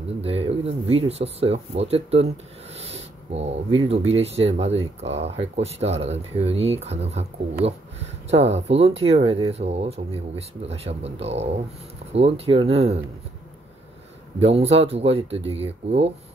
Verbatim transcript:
있는데 여기는 will을 썼어요. 뭐 어쨌든 뭐 will도 미래 시제는 맞으니까 할 것이다 라는 표현이 가능할 거고요. 자, volunteer에 대해서 정리해 보겠습니다. 다시 한 번 더. volunteer는 명사 두 가지 뜻 얘기했고요.